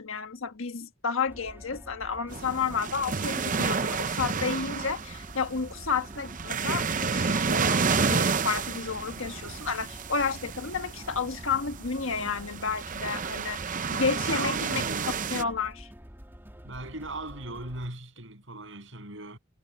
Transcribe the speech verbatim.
Yani mesela biz daha genciz hani ama mesela normalde altı saatte yiyince ya uyku saatine gitmesi farklı bir zorluk yaşıyorsun. Hani o yaşta kadın demek işte alışkanlık bünye yani belki de öyle geç yemek yemek kapatıyorlar. Belki de az yiyor o yüzden şişkinlik falan yaşamıyor.